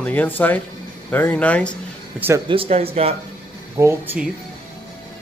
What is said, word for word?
On the inside, very nice, except this guy's got gold teeth.